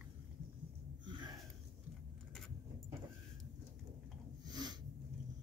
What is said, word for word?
(no speech)